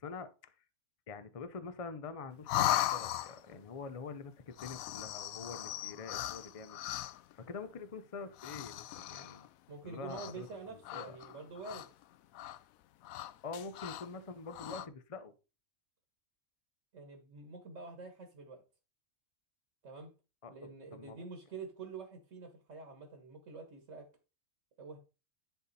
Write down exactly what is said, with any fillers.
فأنا يعني طب افرض مثلًا ده ما عندوش أي حاجة، يعني هو اللي هو اللي ماسك الدنيا كلّها وهو اللي بيراقب وهو اللي بيعمل، فكده ممكن يكون السبب في إيه مثلًا يعني؟ ممكن يكون بقى هو حضرتك بيسرق نفسه، يعني برضه وارد. آه ممكن يكون مثلًا برضه الوقت بيسرقه. يعني ممكن بقى واحدة يحاسب الوقت، تمام؟ آه طب لأن طب ما إن دي هو مشكلة كل واحد فينا في الحياة عامةً، ممكن الوقت يسرقك. و